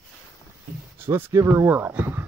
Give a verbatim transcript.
So let's give her a whirl.